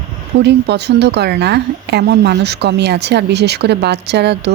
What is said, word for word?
pudding পছন্দ করে না এমন মানুষ কমই আছে, আর বিশেষ করে বাচ্চারা তো